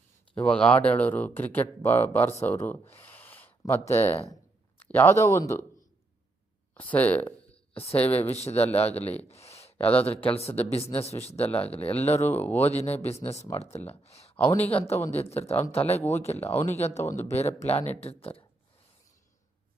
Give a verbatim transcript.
ಇವಾಗ ಹಾಡು ಹೇಳೋರು, ಕ್ರಿಕೆಟ್ ಬಾ ಬಾರಿಸೋರು, ಮತ್ತು ಯಾವುದೋ ಒಂದು ಸೇ ಸೇವೆ ವಿಷಯದಲ್ಲಿ ಆಗಲಿ, ಯಾವುದಾದ್ರೂ ಕೆಲಸದ ಬಿಸ್ನೆಸ್ ವಿಷಯದಲ್ಲಾಗಲಿ, ಎಲ್ಲರೂ ಓದಿನೇ ಬಿಸ್ನೆಸ್ ಮಾಡ್ತಿಲ್ಲ. ಅವನಿಗಂತ ಒಂದು ಇರ್ತಿರ್ತಾರೆ, ಅವನ ತಲೆಗೆ ಹೋಗಿಲ್ಲ, ಅವನಿಗಂತ ಒಂದು ಬೇರೆ ಪ್ಲ್ಯಾನ್ ಇಟ್ಟಿರ್ತಾರೆ.